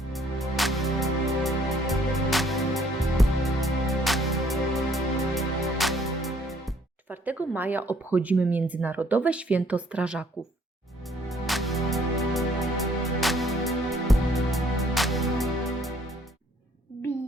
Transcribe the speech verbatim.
czwartego maja obchodzimy Międzynarodowe Święto Strażaków.